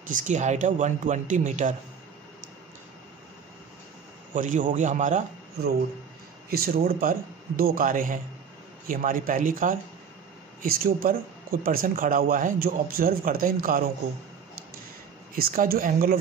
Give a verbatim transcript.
जिसकी हाइट है one twenty metre. और ये हो गया हमारा रोड। इस रोड पर दो कारें हैं। ये हमारी पहली कार, इसके ऊपर कोई पर्सन खड़ा हुआ है जो ऑब्जर्व करता है इन कारों को। इसका जो एंगल ऑफ